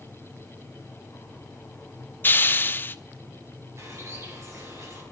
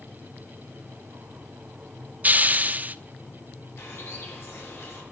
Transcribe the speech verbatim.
(no speech)